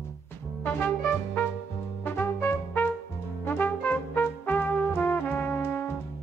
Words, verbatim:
(no speech)